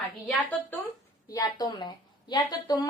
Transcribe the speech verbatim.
या तो तुम या तो मैं, या तो तुम